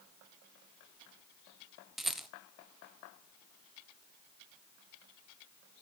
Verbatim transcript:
(no speech)